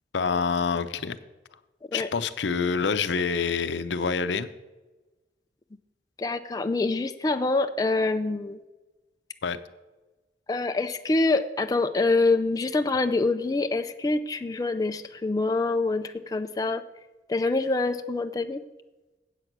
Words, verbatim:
Ben, ok. Je Ouais, pense que là, je vais devoir y aller. d'accord. Mais juste avant, euh, Ouais. euh, est-ce que... Attends, euh, juste en parlant des hobbies, est-ce que tu joues un instrument ou un truc comme ça? T'as jamais joué à un instrument de ta vie?